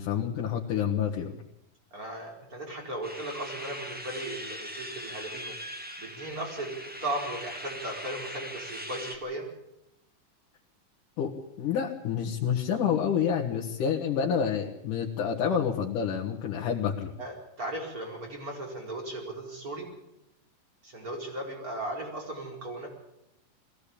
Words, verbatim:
فممكن احط جنبها غيره. انا انت هتضحك لو قلت لك اصلا ان انا بالنسبه لي ال- الزيت الهالوبينو بيديني نفس الطعم والاحساس بتاع الخيار المخلل بس سبايسي شويه. أو لا، مش مش شبهه قوي يعني، بس يعني بقى انا بقى من الأطعمة المفضلة يعني، ممكن احب اكله. انت عارف لما بجيب مثلا سندوتش بطاطس سوري، السندوتش ده بيبقى عارف اصلا من المكونات.